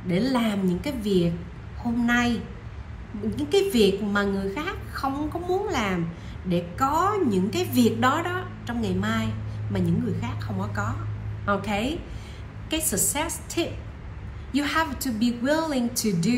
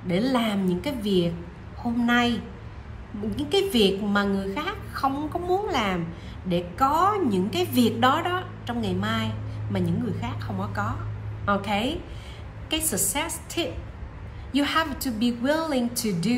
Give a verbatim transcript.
để làm những cái việc hôm nay, những cái việc mà người khác không có muốn làm, để có những cái việc đó đó trong ngày mai mà những người khác không có có. Ok, cái success tip, you have to be willing to do